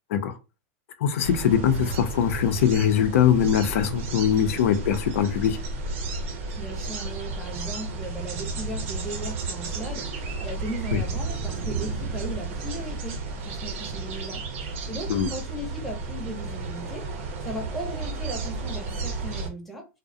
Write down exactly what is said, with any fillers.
D'accord. Tu penses aussi que ces débats peuvent parfois influencer les résultats ou même la façon dont une mission est perçue par le public? Bien sûr, oui, par exemple, bah, la découverte de déserts sur un slide, elle a été mise en Oui. avant parce que l'équipe a eu la priorité de transmettre ces données-là. Et donc, Mmh. quand une équipe a plus de visibilité, ça va orienter l'attention vers certains résultats